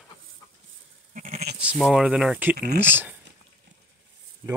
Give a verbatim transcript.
Smaller than our kittens.